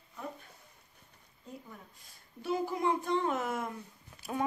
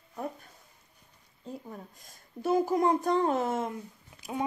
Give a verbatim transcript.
Hop. Et voilà. Donc on m'entend... Euh, on